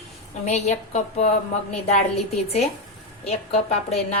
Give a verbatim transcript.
મેં એક કપ મગની દાળ લીધી છે, એક કપ આપણે